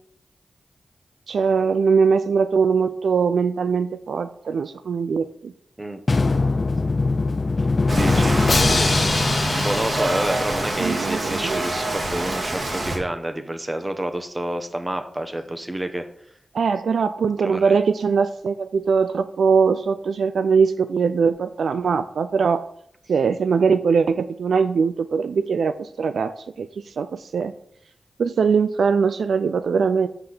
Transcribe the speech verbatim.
Cioè, non mi è mai sembrato uno molto mentalmente forte, non so come dirti. Mm. Boh, non lo so, vabbè, però non è che Disney si esce fatto uno shock così grande di per sé, ho solo trovato sto, sta mappa, cioè è possibile che... Eh, però appunto non vorrei che ci andasse, capito, troppo sotto cercando di scoprire dove porta la mappa, però se, se magari vuole, capito, un aiuto potrebbe chiedere a questo ragazzo che chissà fosse, forse all'inferno c'era arrivato veramente.